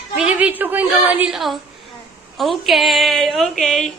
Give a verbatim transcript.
Binibidyo ko yung gawa nila, oh. Okay, okay.